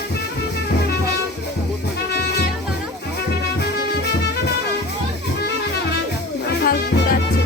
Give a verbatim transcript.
ঘুরাচ্ছে